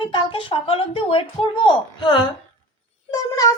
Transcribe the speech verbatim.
কালকে সকাল অবধি ওয়েট করবো? হ্যাঁ, তার মানে